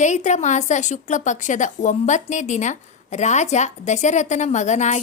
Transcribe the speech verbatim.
ಚೈತ್ರ ಮಾಸ ಶುಕ್ಲ ಪಕ್ಷದ ಒಂಬತ್ತನೇ ದಿನ ರಾಜ ದಶರಥನ ಮಗನಾಗಿ